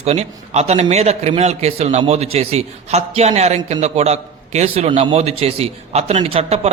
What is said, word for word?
కొని అతని మీద క్రిమినల్ కేసులు నమోదు చేసి హత్యా నేరం కింద కూడా కేసులు నమోదు చేసి అతనిని చట్టపర